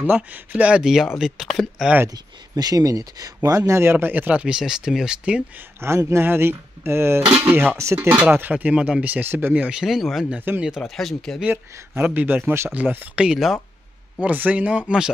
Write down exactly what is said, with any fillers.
الله في العاديه غادي تقفل عادي ماشي مينيت. وعندنا هذه اربع اطرات بي سي ار ستمية وستين، عندنا هذه آه فيها ست اطرات خالتي مدام بي سي ار سبعمية وعشرين، وعندنا ثمان اطرات حجم كبير ربي يبارك ما شاء الله ثقيله ورزينه ما شاء الله.